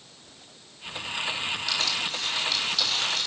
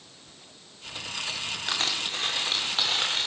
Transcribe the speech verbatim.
(no speech)